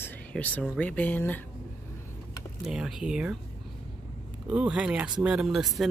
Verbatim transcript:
Here's some ribbon down here. Ooh, honey, I smell them little cinnamon.